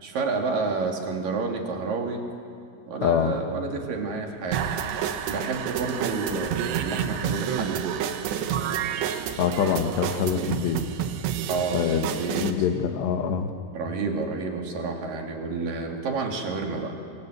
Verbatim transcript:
مش فارقة بقى اسكندراني كهراوي ولا اه ولا تفرق معايا في حاجة. بحب برضو اللحمة الحلوة. اه طبعا كلام حلو في البيت. اه آه دي جميل جدا اه اه رهيبة رهيبة بصراحة يعني، وال- وطبعا الشاورما بقى.